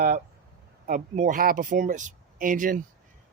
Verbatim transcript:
uh, a more high performance engine.